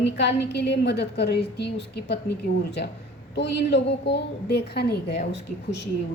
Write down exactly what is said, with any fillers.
निकालने के लिए मदद कर रही थी उसकी पत्नी की ऊर्जा, तो इन लोगों को देखा नहीं गया उसकी खुशी।